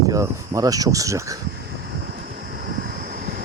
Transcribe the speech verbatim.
Ya Maraş çok sıcak.